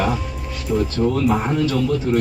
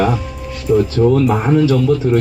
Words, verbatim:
또 좋은 많은 정보 들어